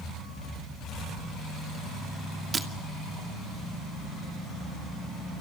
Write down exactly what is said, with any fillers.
(no speech)